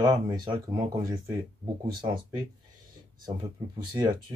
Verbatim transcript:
Mais c'est vrai que moi, comme j'ai fait beaucoup ça en spé, c'est un peu plus poussé là-dessus.